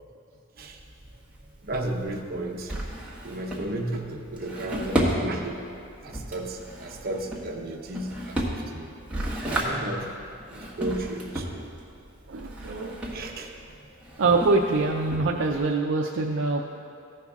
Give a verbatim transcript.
That's a great point. We might already recognize and start and start um, the deeds at fifty. Not poetry too. Uh, poetry, I'm not as well versed in uh,